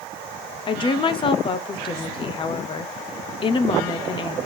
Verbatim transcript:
I drew myself up with dignity, however, in a moment, and answered.